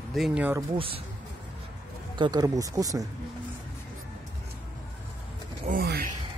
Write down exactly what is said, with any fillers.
Дыня, арбуз. Как арбуз, вкусный? Ой.